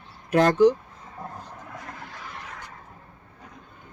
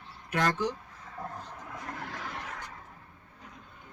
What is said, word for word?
track